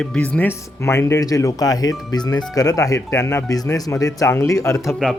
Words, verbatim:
business minded जे लोक आहेत, बिझनेस करत आहेत, त्यांना बिझनेसमध्ये चांगली अर्थप्राप्ती